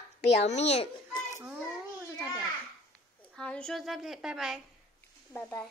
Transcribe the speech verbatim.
表面。哦，是它表面。好，你说再见，拜拜，拜拜。